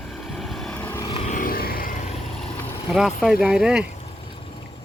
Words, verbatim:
রাস্তায় দাঁড়িয়ে